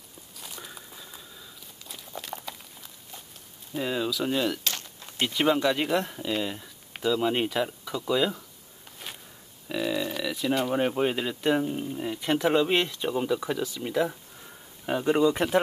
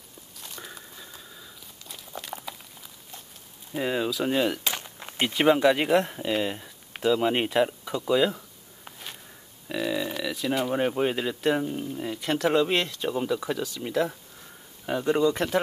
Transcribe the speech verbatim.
예, 우선 이집안 가지가 예, 더 많이 잘 컸고요. 예, 지난번에 보여드렸던 예, 캔탈럽이 조금 더 커졌습니다. 아, 그리고 캔탈